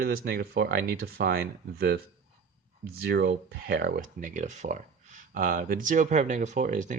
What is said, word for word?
this negative four, I need to find the zero pair with negative four. Uh, the zero pair of negative four is negative